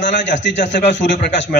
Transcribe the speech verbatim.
जास्तीत जास्त काळ सूर्यप्रकाश मिळाला